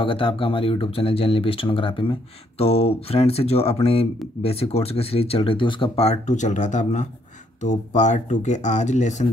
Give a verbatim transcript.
स्वागत है आपका हमारे यूट्यूब चैनल जेएनएलपी स्टेनोग्राफी में। तो फ्रेंड्स, जो अपने बेसिक कोर्स की सीरीज चल रही थी उसका पार्ट टू चल रहा था अपना। तो पार्ट टू के आज लेसन